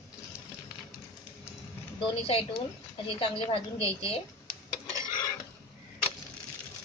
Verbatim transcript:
दोन्ही साईडून असे चांगले भाजून घ्यायचे.